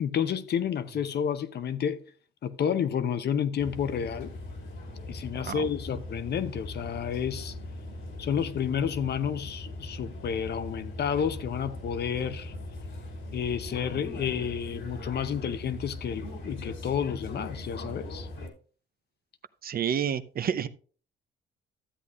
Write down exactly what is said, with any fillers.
Entonces tienen acceso básicamente a toda la información en tiempo real y se me Wow. hace sorprendente, o sea, es, son los primeros humanos super aumentados que van a poder eh, ser eh, mucho más inteligentes que, el- que todos los demás, ya sabes. Sí.